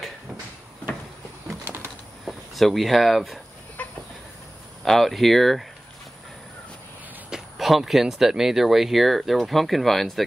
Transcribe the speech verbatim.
So we have out here pumpkins that made their way here. There were pumpkin vines that